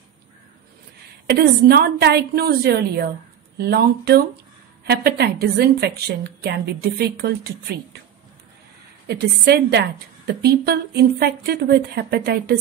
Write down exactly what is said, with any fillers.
It is not diagnosed earlier. Long-term hepatitis infection can be difficult to treat. It is said that the people infected with hepatitis